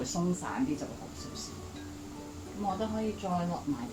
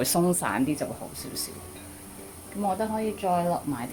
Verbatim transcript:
鬆散啲就會好少少。咁我覺得可以再落埋